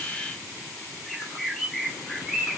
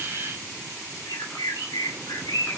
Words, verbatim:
(no speech)